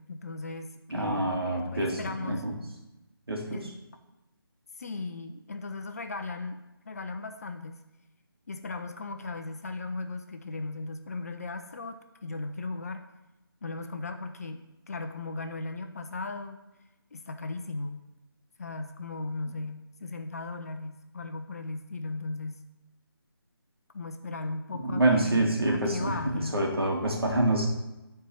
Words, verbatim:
Entonces, eh, Ah, pues yes, esperamos. ajá. Yes, es- please. sí, entonces regalan, regalan bastantes. Y esperamos como que a veces salgan juegos que queremos. Entonces, por ejemplo, el de Astrobot, que yo lo quiero jugar, no lo hemos comprado porque, claro, como ganó el año pasado, está carísimo. O sea, es como, no sé, sesenta dólares o algo por el estilo. Entonces, como esperar un poco a Bueno, sí, que, sí, a que pues, y baje. sobre todo, pues para nos,